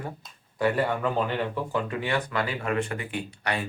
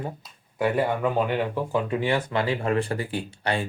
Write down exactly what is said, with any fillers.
না, তাহলে আমরা মনে রাখবো কন্টিনিউয়াস মানে ভার্বের সাথে কি আইএনজি।